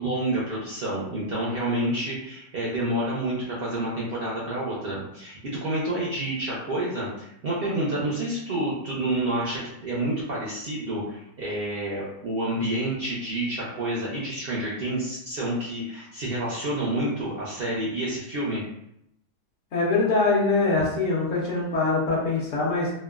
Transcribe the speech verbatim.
longa a produção, então realmente é, demora muito para fazer uma temporada para outra. E tu comentou aí de It, a Coisa, uma pergunta, não sei se tu, tu não acha que é muito parecido é, o ambiente de It, a Coisa e de Stranger Things, são que se relacionam muito a série e esse filme? É verdade, né? Assim, eu nunca tinha parado pra pensar, mas